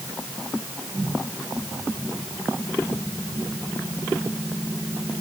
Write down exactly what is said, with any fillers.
(no speech)